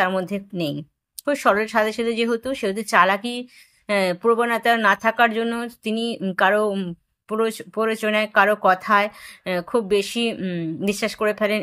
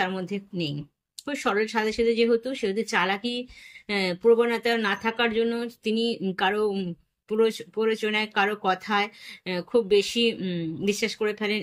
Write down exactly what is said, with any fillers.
তার মধ্যে নেই। খুব সরল সাথে সাথে যেহেতু সেহেতু চালাকি প্রবণতা না থাকার জন্য তিনি কারো প্ররোচনায় কারো কথায় খুব বেশি বিশ্বাস করে ফেলেন।